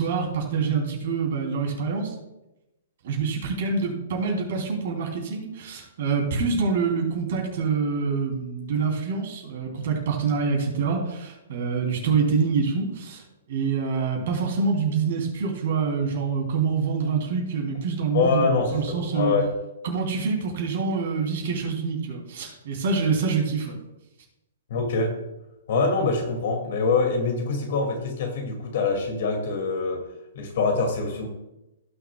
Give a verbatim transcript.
partager un petit peu bah, leur expérience. Je me suis pris quand même de, pas mal de passion pour le marketing, euh, plus dans le, le contact euh, de l'influence, euh, contact partenariat, et cetera, euh, du storytelling et tout, et euh, pas forcément du business pur, tu vois, genre comment vendre un truc, mais plus dans le, oh, dans, non, dans le sens euh, ouais. comment tu fais pour que les gens euh, vivent quelque chose d'unique, tu vois. Et ça, je, ça, je kiffe. Ouais. Ok. Ouais, non, bah je comprends. Mais ouais, et- mais du coup, c'est quoi en fait? Qu'est-ce qui a fait que du coup, t'as lâché direct euh, l'explorateur C O C O?